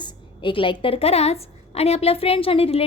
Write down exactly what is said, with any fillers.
एक लाईक तर कराच आणि आपल्या फ्रेंड्स आणि रिलेटिव्ह